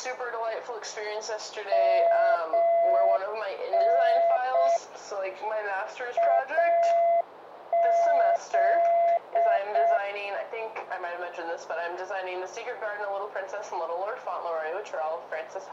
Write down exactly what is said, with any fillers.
super delightful experience yesterday um, where one of my InDesign files, so like my master's project this semester is I'm designing, I think I might have mentioned this, but I'm designing The Secret Garden of Little Princess and Little Lord Fauntleroy, which are all Frances